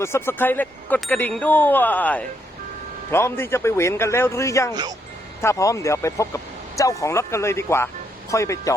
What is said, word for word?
กด ซับสไครบ์ และกดกระดิ่งด้วยพร้อมที่จะไปเว้นกันแล้วหรือยังถ้าพร้อมเดี๋ยวไปพบกับเจ้าของรถกันเลยดีกว่าค่อยไปจอด